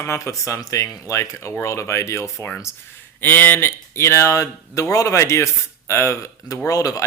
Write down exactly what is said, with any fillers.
come up with something like a world of ideal forms. And, you know, the world of idea of the world of